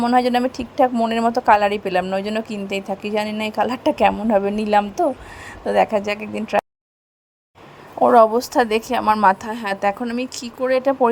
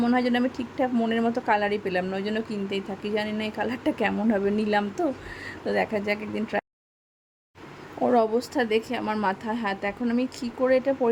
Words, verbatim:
মনে হয় যেন আমি ঠিকঠাক মনের মতো কালারই পেলাম না, ওই জন্য কিনতেই থাকি। জানি না এই কালারটা কেমন হবে, নিলাম তো তো দেখা যাক একদিন ট্রাই। ওর অবস্থা দেখে আমার মাথা হ্যাঁ, এখন আমি কী করে এটা